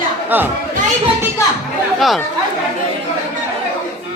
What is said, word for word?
ആ ആ